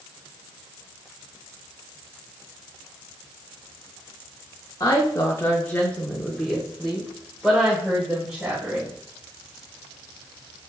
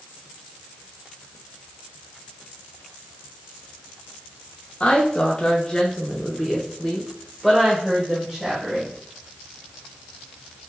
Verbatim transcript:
I thought our gentlemen would be asleep, but I heard them chattering.